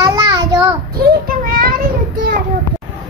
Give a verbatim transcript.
आ जाओ। ठीक है मैं आ रही हूँ।